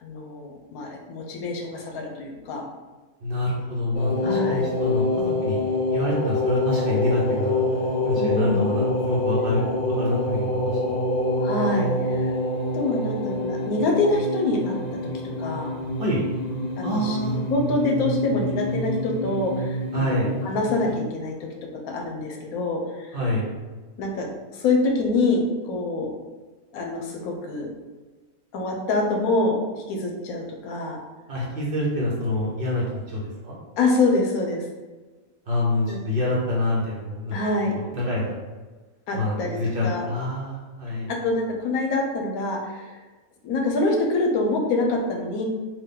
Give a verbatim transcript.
あの、まあ、モチベーションが下がるというか。なるほど、まあ、確かにちょっと、あの、家族に言われてたら、それは確かにネガティブな風潮になるかもな、すごく分かる分かるなという風に思いました。はい。あとはなんだろうな、苦手な人に会った時とか、はい。あの、仕あ事でどうしても苦手な人と、あ、あの、はい。話さなきゃいけない時とかがあるんですけど、はい。なんかそういう時に、こう、あの、すごく終わった後も引きずっちゃうとか。あ、引きずるっていうのはその嫌な緊張ですか？あ、そうですそうです。ああ、もうちょっと嫌だったなみたいな、こうなんかはい。こう長い間、まあ、あったり続いちゃうととか、ああ、はい。あとなんかこないだあったのが、なんかその人来ると思ってなかったのに